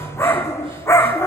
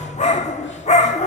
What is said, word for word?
(no speech)